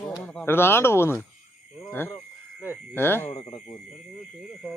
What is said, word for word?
എടുത്താണ്ട് പോന്ന് ഏ ഏ